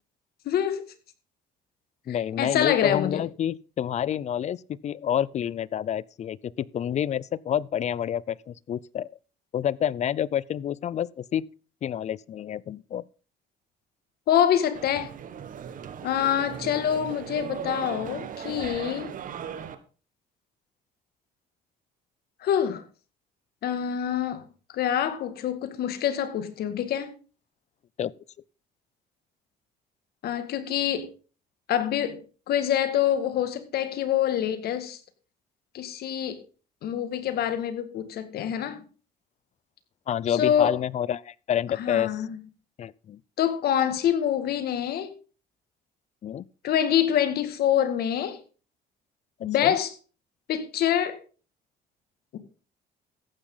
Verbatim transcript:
नहीं, मैं ऐसा ये लग रहा है कहूँगा मुझे। कि तुम्हारी नॉलेज किसी और फील्ड में ज्यादा अच्छी है, क्योंकि तुम भी मेरे से बहुत बढ़िया बढ़िया क्वेश्चंस पूछता है। हो सकता है मैं जो क्वेश्चन पूछ रहा हूँ बस उसी की नॉलेज नहीं है तुमको। हो भी सकता है। आ, चलो मुझे बताओ कि huh, आ, क्या पूछूं, कुछ मुश्किल सा पूछती हूँ, ठीक है। तो पूछो। आ, क्योंकि अब भी क्विज है तो वो हो सकता है कि वो लेटेस्ट किसी मूवी के बारे में भी पूछ सकते हैं, है ना। हाँ, जो सो अभी हाल में हो रहा है, करंट अफेयर्स। हाँ, तो कौन सी मूवी ने ट्वेंटी ट्वेंटी फोर में अच्छा बेस्ट पिक्चर